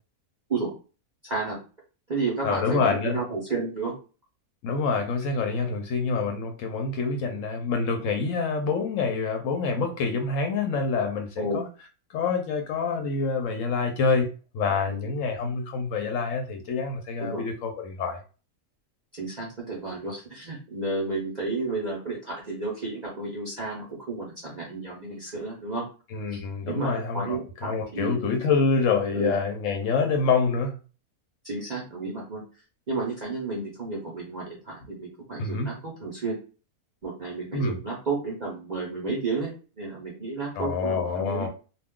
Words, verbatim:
Ôi giời, xa thật. Thế thì các Ờ, bạn đúng sẽ rồi, gọi điện cho nhau nên thường xuyên, đúng không? đúng rồi, con sẽ gọi điện nhau thường xuyên nhưng mà mình vẫn, kiểu, vẫn, kiểu, dành ra mình được nghỉ, a, bốn ngày, à, bốn ngày bất kỳ trong tháng á, nên là mình sẽ Ồ, có có chơi có đi, a, về Gia Lai chơi và những ngày hông không về Gia Lai á thì chắc chắn là sẽ, a, đúng rồi, video call gọi điện thoại. chính xác, rất tuyệt vời luôn. Ờ, mình thấy bây giờ có điện thoại thì đôi khi gặp người yêu xa nó cũng không còn là trở ngại nhiều như ngày xưa nữa, đúng không? Ừm, ừm, Khi đúng rồi, mà hông có điện còn thoại hông còn, kiểu, thì gửi thư rồi, ừ. à, ngày nhớ đêm mong nữa. Chính xác, đồng ý bạn luôn. Nhưng mà như cá nhân mình thì công việc của mình ngoài điện thoại thì mình cũng phải Ừm dùng hứm, laptop thường xuyên. Một ngày mình phải dùng ừm, laptop đến tầm mười mười mấy tiếng ấy, nên là mình nghĩ ồ, laptop cũng là một cái ồ.